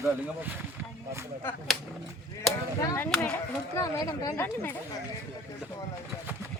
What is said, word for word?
madam madam